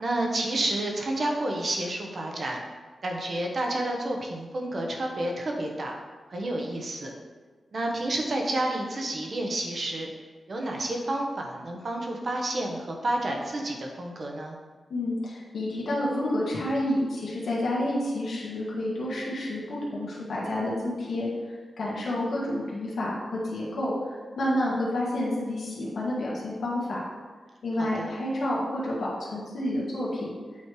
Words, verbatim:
那其实参加过一些书法展，感觉大家的作品风格差别特别大，很有意思。那平时在家里自己练习时，有哪些方法能帮助发现和发展自己的风格呢？嗯，你提到的风格差异，其实在家练习时可以多试试不同书法家的字帖，感受各种笔法和结构，慢慢会发现自己喜欢的表现方法。另外，好的，拍照或者保存自己的作品，